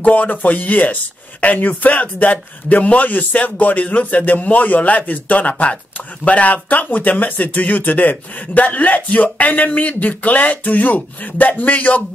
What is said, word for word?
God for years, and you felt that the more you serve God, it looks like the more your life is torn apart. But I have come with a message to you today, that let your enemy declare to you that may your